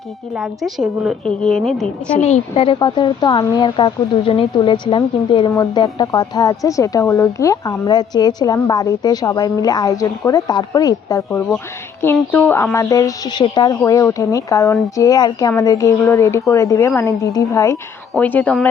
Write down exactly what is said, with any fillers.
কি কি লাগছে সেগুলো এগিয়ে এনে দিচ্ছি। এখানে ইফতারের কথা তো আমি আর কাকু দুজনেই তুলেছিলাম, কিন্তু এর মধ্যে একটা কথা আছে, সেটা হলো গিয়ে আমরা চেয়েছিলাম বাড়িতে সবাই মিলে আয়োজন করে তারপরে ইফতার করব, কিন্তু আমাদের সেটা আর হয়ে ওঠেনি। কারণ যে আর কি আমাদেরকে এগুলো রেডি করে দিবে, মানে দিদি ভাই, ওই যে তোমরা